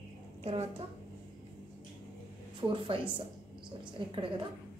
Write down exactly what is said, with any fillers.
తర్వాత four fives sorry sorry ఇక్కడ కదా